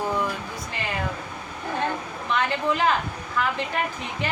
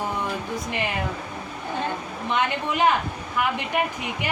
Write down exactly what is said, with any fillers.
उसने माँ ने बोला हाँ बेटा ठीक है।